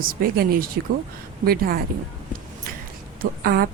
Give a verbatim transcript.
उस पे गणेश जी को बिठा रही हूँ। तो आप